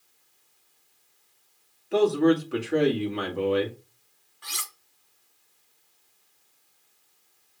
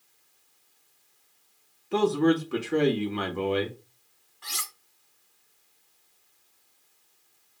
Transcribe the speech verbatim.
Those words betray you, my boy.